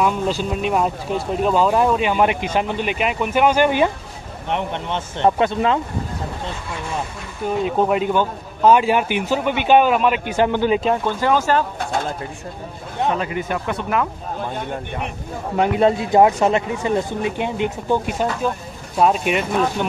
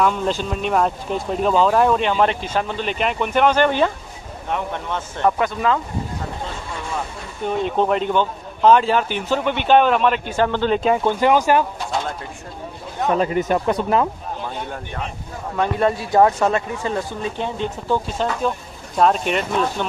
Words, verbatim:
हम लहसुन मंडी में आज का इस क्वालिटी का भाव रहा है और ये हमारे किसान बंधु लेके आए। कौन से गांव से है भैया? गाँव कनवास से। आपका शुभ नाम? संतोष पवार। तो एक और क्वालिटी का भाव आठ हजार तीन सौ रुपये बिका है और हमारे किसान बंधु लेके आए। कौन से गाँव से आप? सालाखेड़ी से। सालाखेड़ी से। आपका शुभ नाम? मांगीलाल जाट। मांगीलाल जी जाट सालाखेड़ी से लहसुन लेके आए। देख सकते हो किसान जो चार कैरेट में लहसुन